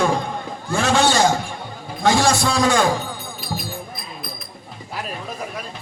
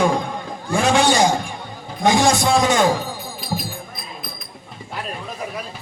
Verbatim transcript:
ఎర్రమల్లె మహిళా స్వాములు